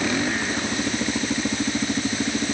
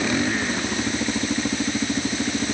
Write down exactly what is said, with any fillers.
(no speech)